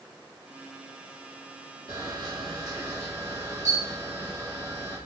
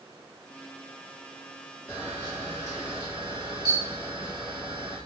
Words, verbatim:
(no speech)